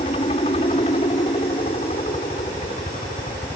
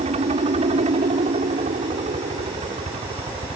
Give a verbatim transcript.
(no speech)